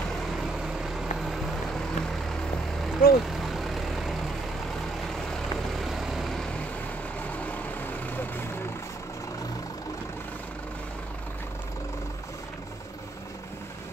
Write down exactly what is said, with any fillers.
Bro.